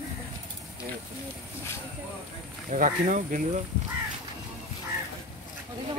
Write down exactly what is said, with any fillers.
রাখি নাও বেঁধে দাও।